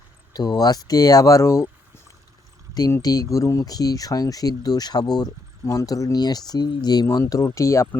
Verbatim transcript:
তো আজকে আবারও তিনটি গুরুমুখী স্বয়ংসিদ্ধ সাবর মন্ত্র নিয়ে এসেছি, যেই মন্ত্রটি আপনার